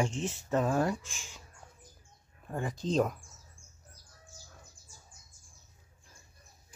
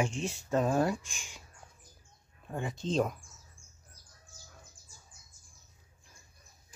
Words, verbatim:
distante. Olha aqui, ó.